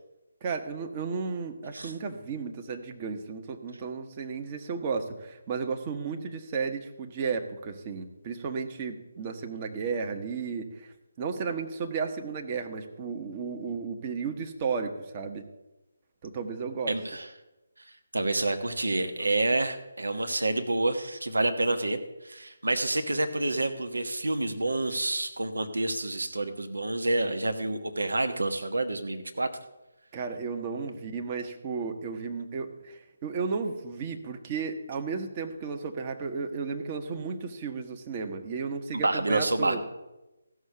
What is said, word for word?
Cara, eu não, eu não- acho que eu nunca vi muita série de gangster, não tô- então não sei nem dizer se eu gosto. Mas eu gosto muito de série, tipo, de época, assim. Principalmente na Segunda Guerra ali. Não necessariamente sobre a Segunda Guerra, mas, tipo, o, o, o período histórico, sabe? Então talvez eu goste. É, talvez você vai curtir. É, é uma série boa que vale a pena ver. Mas se você quiser, por exemplo, ver filmes bons com contextos históricos bons, é, já viu Oppenheimer, que lançou agora, dois mil e vinte e quatro? Cara, eu não vi, mas, tipo, eu vi. Eu, eu, eu não vi porque, ao mesmo tempo que lançou Oppenheimer, eu, eu lembro que lançou muitos filmes no cinema. E aí eu não consegui Ba- acompanhar Lançou todos. bala.